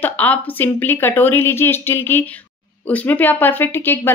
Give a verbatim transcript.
तो आप सिंपली कटोरी लीजिए स्टील की, उसमें भी आप परफेक्ट केक